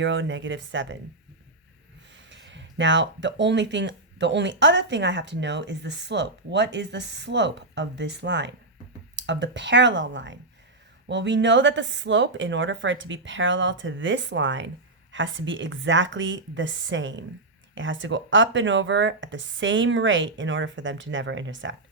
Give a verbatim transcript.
zero, negative seven. Now, the only thing, the only other thing I have to know is the slope. What is the slope of this line, of the parallel line? Well, we know that the slope, in order for it to be parallel to this line, has to be exactly the same. It has to go up and over at the same rate in order for them to never intersect.